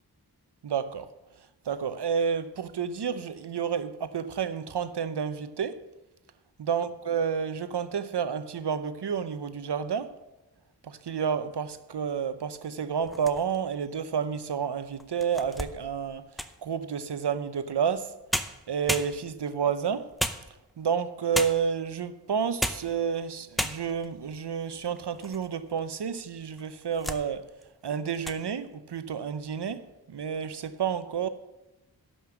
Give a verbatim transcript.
D'accord. D'accord. Et pour te dire, je- il y aurait à peu près une trentaine d'invités. Donc, euh, je comptais faire un petit barbecue au niveau du jardin parce qu'il y a, parce que, parce que ses grands-parents et les deux familles seront invités avec un groupe de ses amis de classe et les fils des voisins. Donc, euh, je pense, euh, je, je suis en train toujours de penser si je vais faire euh, un déjeuner ou plutôt un dîner, mais je sais pas encore.